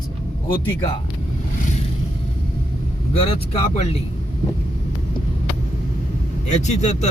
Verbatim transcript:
होती का? गरज का पडली याची जर